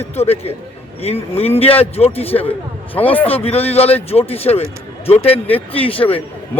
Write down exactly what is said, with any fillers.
রেখে ইন্ডিয়া জোট হিসেবে, সমস্ত বিরোধী দলের জোট হিসেবে, জোটের নেত্রী হিসেবে